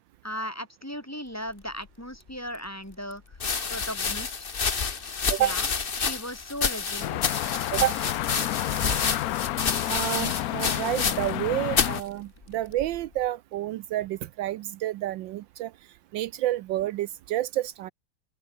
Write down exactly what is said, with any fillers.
I absolutely love the atmosphere and the protagonist. Yeah, she was so resilient. Uh, right, the way uh, the way the Holmes uh, describes the, the nature natural world is just a stunning.